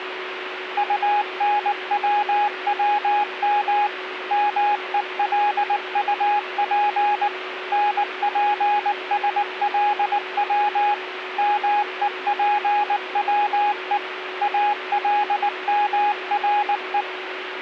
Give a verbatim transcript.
(no speech)